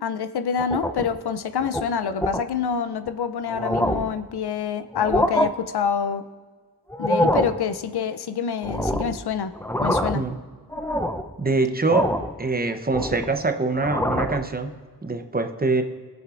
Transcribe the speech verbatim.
Andrés Cepeda no, pero Fonseca me suena. Lo que pasa es que no, no te puedo poner ahora mismo en pie algo que haya escuchado de él, pero que sí que, sí que, me, sí que me suena, me suena. De hecho, eh, Fonseca sacó una, una canción, después te...